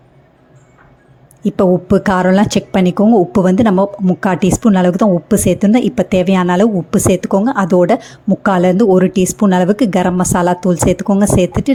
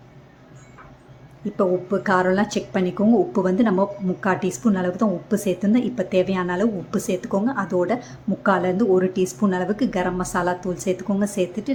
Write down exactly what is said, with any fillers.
இப்போ உப்பு காரம்லாம் செக் பண்ணிக்கோங்க. உப்பு வந்து நம்ம முக்கால் டீஸ்பூன் அளவுக்கு தான் உப்பு சேர்த்துருந்தோம். இப்போ தேவையான அளவு உப்பு சேர்த்துக்கோங்க. அதோட முக்கால்லேருந்து ஒரு டீஸ்பூன் அளவுக்கு கரம் மசாலா தூள் சேர்த்துக்கோங்க. சேர்த்துட்டு